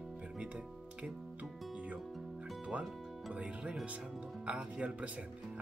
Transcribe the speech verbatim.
permite que tu yo actual pueda ir regresando hacia el presente,